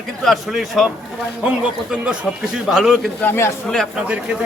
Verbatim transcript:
কিন্তু আসলে সব অঙ্গ প্রত্যঙ্গ সব কিছুই ভালো, কিন্তু আমি আসলে আপনাদেরকে